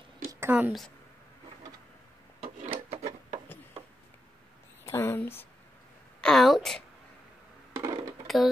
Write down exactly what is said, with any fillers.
He comes. He comes out. Goes